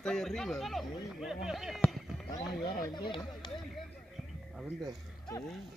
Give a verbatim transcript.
Está ahí arriba. Sí, vamos, vamos a ayudar a vender, ¿eh? A vender. Sí.